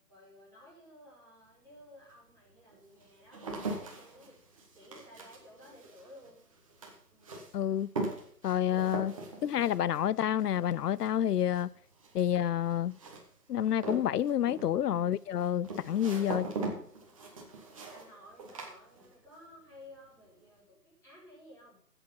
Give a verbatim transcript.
Rồi rồi nói với với ông này hay là người nhà đó, chỉ người ta ra chỗ đó để chữa luôn. Ừ. Rồi uh, thứ hai là bà nội tao nè, bà nội tao thì thì uh, năm nay cũng bảy mươi mấy tuổi rồi, bây giờ tặng gì giờ?